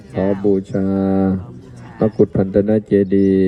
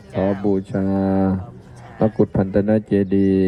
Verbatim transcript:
ขอบูชาพระกุฏพันธนาเจดีย์